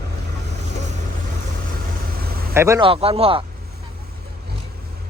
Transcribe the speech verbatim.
ให้เพิ่นออกก่อนพ่อ